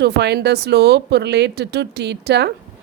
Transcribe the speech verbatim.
To find the slope related to theta,